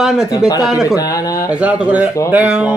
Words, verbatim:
Tibetana, tibetana, esatto, con le...